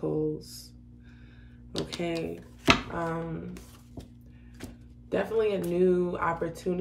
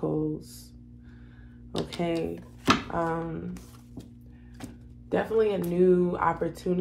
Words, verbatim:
Pentacles. Okay. Um, definitely a new opportunity.